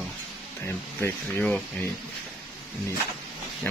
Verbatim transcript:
tempe kriuk ini, ini